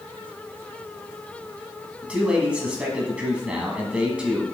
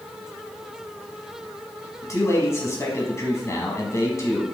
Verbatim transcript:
The two ladies suspected the truth now, and they too